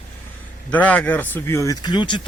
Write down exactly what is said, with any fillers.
Драгер собі відключите.